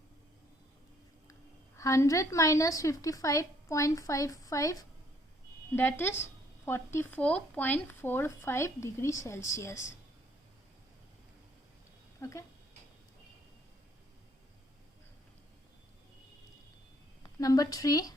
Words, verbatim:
one hundred minus fifty-five point five five, that is forty-four point four five degrees Celsius. Okay. Number three.